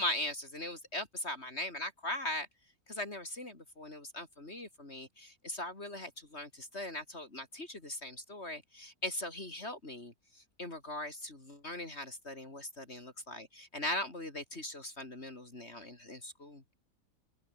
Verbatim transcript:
my answers, and it was F beside my name, and I cried because I'd never seen it before, and it was unfamiliar for me. And so I really had to learn to study, and I told my teacher the same story. And so he helped me in regards to learning how to study and what studying looks like. And I don't believe they teach those fundamentals now in, in school.